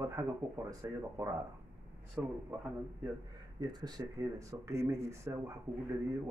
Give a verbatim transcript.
xaggan ku qoraysa iyadoo qoraal sawir waxaan yaad ka sheekeynayso qiimihiisa waxa kugu dhaliyay